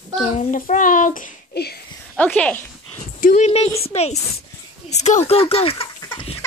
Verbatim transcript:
And the frog. Okay. Do we make space? Let's go, go, go.